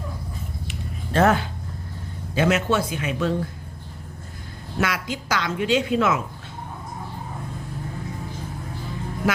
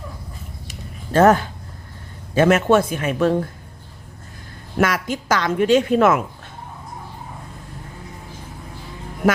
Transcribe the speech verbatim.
เด้อเดี๋ยวแม่ครัวสิให้เบิ่งน่าติดตามอยู่เด้พี่น้อง